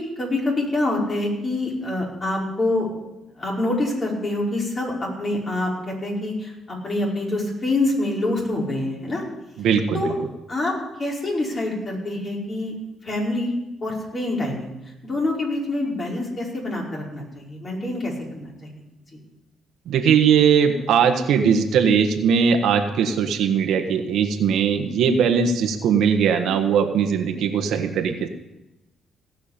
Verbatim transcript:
कभी-कभी क्या होता है कि अ, आपको आप नोटिस करते हो कि सब अपने आप कहते हैं कि अपनी-अपनी जो स्क्रीन्स में लॉस्ट हो गए हैं, है ना? बिल्कुल, तो बिल्कुल। आप कैसे डिसाइड करते हैं कि फैमिली और स्क्रीन टाइमिंग दोनों के बीच में बैलेंस कैसे बनाकर रखना चाहिए? मेंटेन कैसे करना चाहिए? जी। देखिए, ये आज के डिजिटल ऐज में, आज के सोशल मीडिया के ऐज में, ये बैलेंस जिसको मिल गया ना, वो अपनी ज़िंदगी को सही तरीके